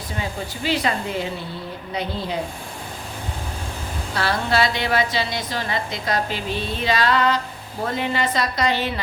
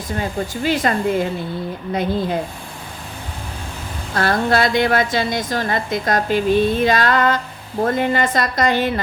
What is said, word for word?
इसमें कुछ भी संदेह नहीं नहीं है। अंगदेव वचन सुनत कपिवीरा, बोले न सका